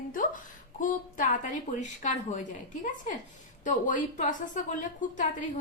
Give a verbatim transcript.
কিন্তু খুব তাড়াতাড়ি পরিষ্কার হয়ে যায়, ঠিক আছে। তো ওই প্রসেসটা করলে খুব তাড়াতাড়ি